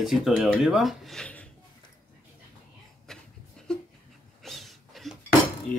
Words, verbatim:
Aceitito de oliva.